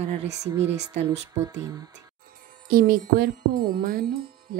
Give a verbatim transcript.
para recibir esta luz potente. Y mi cuerpo humano